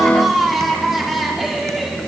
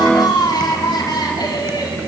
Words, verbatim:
(no speech)